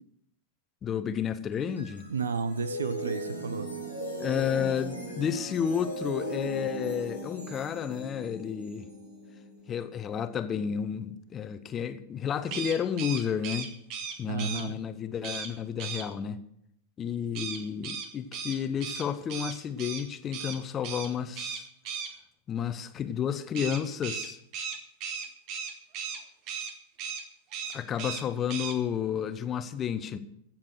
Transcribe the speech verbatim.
Do Begin After End? Não, desse outro aí que você falou. É, desse outro é, é um cara, né? Ele re- relata bem um, é, que é- relata que ele era um loser, né? Na, na, na vida na vida real, né? E, e que ele sofre um acidente tentando salvar umas, umas cri- duas crianças, acaba salvando de um acidente.